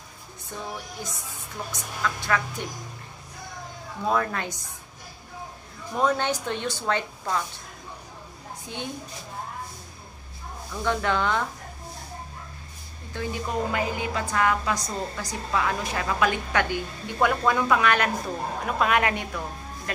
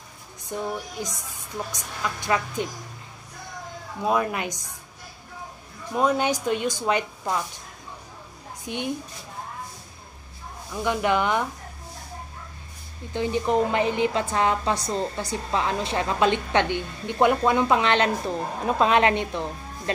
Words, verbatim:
So it looks attractive, more nice, more nice to use white pot. See? Ang ganda. Ito hindi ko mailipat sa paso kasi paano siya, kapaliktad eh. Hindi ko alam kung anong pangalan to. Anong pangalan nito?